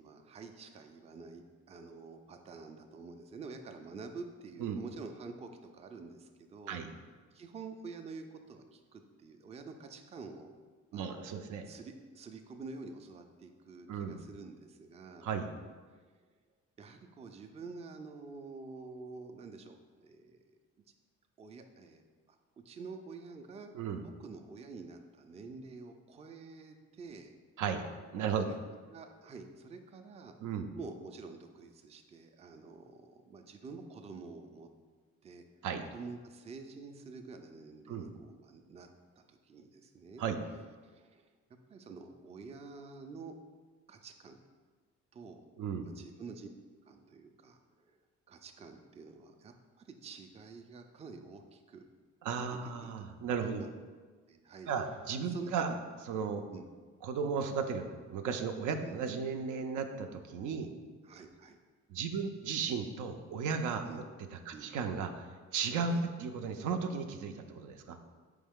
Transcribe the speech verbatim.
まあ、はいしか言わないあのパターンだと思うんですよね。親から学ぶっていう、うん。もちろん反抗期とかあるんですけど、はい。基本親の言うことは聞くっていう、親の価値観をあまあ、そうですの、ね。すり刷り込みのように教わっていく気がすうん。るんですが、はい。やはりこう自分があの、なんでしょう、えーじ親えーあ、うちの親がうん。僕の親になった年齢を超えて、はい。なるほそれど。からはい、それから、うん。もうもちろん独立して、あの、まあ、自分も子供を持って、はい。子供が成人するぐらいの年齢うん。にこう、まあ、なった時にですね、はい。やっぱりその親の価値観と、まあ、うん。自分の人生観というか、価値観っていうのは、やっぱり違いがかなり大きく出てくるとああ、なる思います。ほど。はい。じゃあ、自で、その分がその、うん、子供を育てる昔の親と同じ年齢になった時に、はいはい。自分自身と親がうん、持ってた価うん、値観が違うはい。っていうことに、その時に気づいたってことですか？